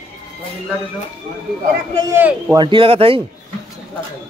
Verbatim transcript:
Warranty लगा था ही।